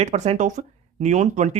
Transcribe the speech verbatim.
eight percent of neon twenty